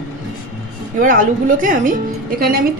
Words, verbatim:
এবার আলুগুলোকে আমি এখানে আমি